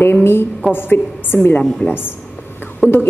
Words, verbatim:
pandemi COVID sembilan belas. Untuk